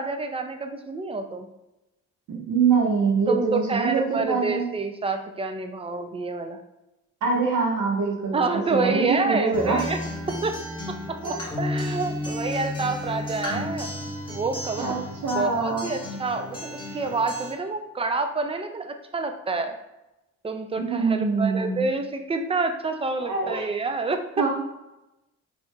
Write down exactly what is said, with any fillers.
राजा के गाने कभी सुनी हो तुम? नहीं, ये तुम तो तो सुनी ठहर लेकिन मैंने। परदेसी साथ क्या निभाओगी, ये वाला। अरे हाँ हाँ, बिल्कुल हाँ, मैंने तो सुना, वही ये मैंने है, सुना। वही है। वही अल्ताफ राजा है। वो कब अच्छा। बहुत ही अच्छा, मतलब उसकी आवाज में ना वो कड़ापन है लेकिन अच्छा लगता है। तुम तो ठहर हम्म। परदेसी, कितना अच्छा सॉन्ग लगता है ये यार। हाँ,